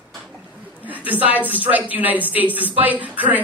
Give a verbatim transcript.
decides to strike the United States despite current